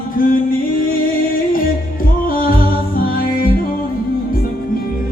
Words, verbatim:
คืนนี้